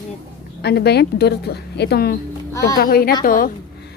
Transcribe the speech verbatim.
Ano ba yan? Dur itong, itong ah, kahoy na to.